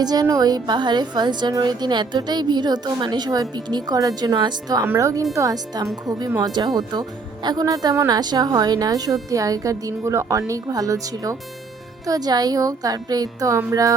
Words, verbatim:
যেন ওই পাহাড়ে ফার্স্ট জানুয়ারির দিন এতটাই ভিড় হতো, মানে সবাই পিকনিক করার জন্য আসতো, আমরাও কিন্তু আসতাম, খুবই মজা হতো। এখন আর তেমন আসা হয় না, সত্যি আগেকার দিনগুলো অনেক ভালো ছিল। তো যাই হোক, তারপরে তো আমরা